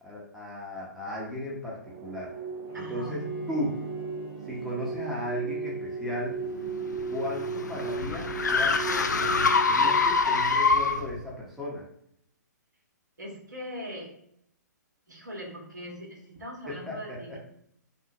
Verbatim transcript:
a, a, a alguien en particular. Entonces tú, si conoces a alguien especial, ¿cuánto pagarías? ¿Cuánto un recuerdo de esa persona? Es que, híjole, porque si, si estamos hablando de